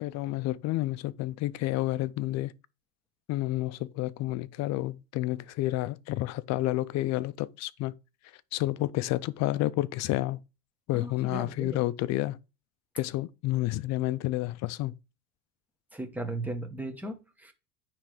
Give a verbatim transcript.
pero me sorprende, me sorprende que haya hogares donde uno no se pueda comunicar o tenga que seguir a rajatabla lo que diga la otra persona, solo porque sea tu padre o porque sea pues No, una claro, figura de autoridad. Que eso no necesariamente le das razón. sí, claro, entiendo. De hecho,